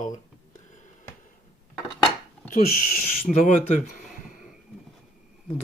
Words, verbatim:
Тож, давайте